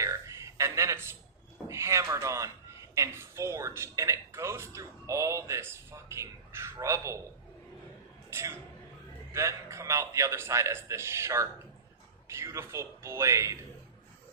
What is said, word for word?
and then it's hammered on and forged, and it goes through all this fucking trouble to then come out the other side as this sharp, beautiful blade